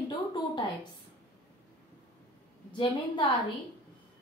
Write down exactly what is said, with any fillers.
into two types. Jamindari